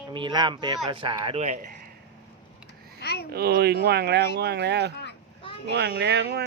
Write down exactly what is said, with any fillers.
มีล่ามแปลภาษาด้วยโอ้ยง่วงแล้วง่วงแล้วง่วงแล้วง่วง